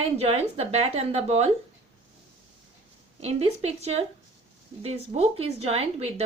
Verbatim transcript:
joins the bat and the ball. In this picture, this book is joined with the